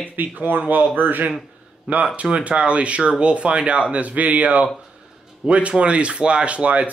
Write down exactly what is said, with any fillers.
The Cornwall version, not too entirely sure. We'll find out in this video which one of these flashlights